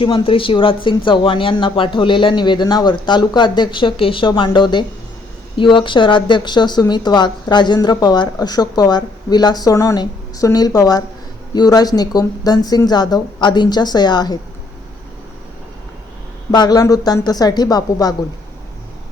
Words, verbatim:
मुख्यमंत्री शिवराजसिंग चौहान यांना पाठवलेल्या निवेदनावर तालुका अध्यक्ष केशव मांडवदे, युवक शहराध्यक्ष सुमित वाघ, राजेंद्र पवार, अशोक पवार, विलास सोनवणे, सुनील पवार, युवराज निकुम, धनसिंग जाधव आदींच्या सह्या आहेत. बागलाण वृत्तांतसाठी बापू बागुल.